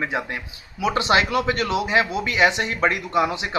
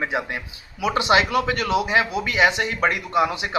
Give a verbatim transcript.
में जाते हैं। मोटरसाइकिलों पे जो लोग हैं वो भी ऐसे ही बड़ी दुकानों से